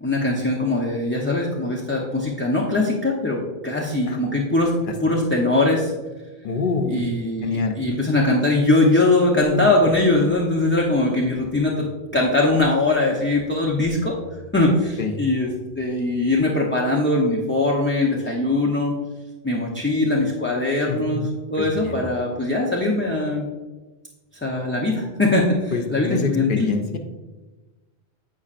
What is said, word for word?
Una canción como de, ya sabes, como de esta música no clásica, pero casi, como que hay puros puros tenores, Uh, y genial. y empiezan a cantar, y yo yo cantaba con ellos, ¿no? Entonces era como que mi rutina to cantar una hora, así todo el disco, Sí. y, este, y irme preparando el uniforme, el desayuno, mi mochila, mis cuadernos, todo Pues eso bien. para, pues, ya salirme a, pues, a la vida, Pues, la vida esa estudiantil. experiencia